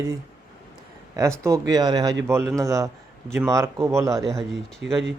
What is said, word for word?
ਜੀ। ਇਸ ਤੋਂ ਅੱਗੇ ਆ ਰਿਹਾ ਜੀ ਬੁੱਲ ਇਹਨਾਂ ਦਾ ਜਮਾਰਕੋ ਬੁੱਲ ਆ ਰਿਹਾ ਜੀ। ਠੀਕ ਹੈ ਜੀ।